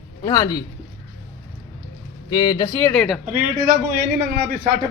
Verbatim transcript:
ਹਾਂਜੀ ਤੇ ਦਸੀਏ rate rate ਇਹਦਾ ਕੋਈ ਇਹ ਨਹੀਂ ਮੰਗਣਾ ਵੀ ਸੱਠ